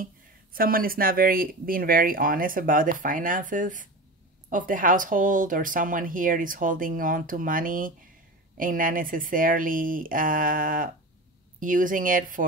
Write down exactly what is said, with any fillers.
someone is not very being very honest about the finances of the household, or someone here is holding on to money and not necessarily uh, using it for